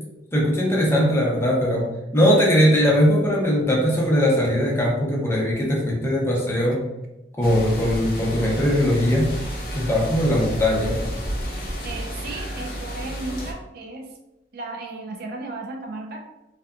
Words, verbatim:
Se escucha interesante, la verdad, pero no te quería, te llamé pues para preguntarte sobre la salida de campo, que por ahí vi que te fuiste de paseo con, con, con tu gente de biología, que estaba como en la montaña. Eh, sí, estuve en Mucha, que es la, en la Sierra Nevada de Santa Marta.